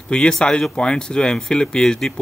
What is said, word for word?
तो ये सारे जो पॉइंट्स जो M Phil P H D